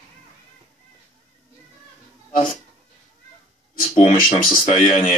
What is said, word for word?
В беспомощном состоянии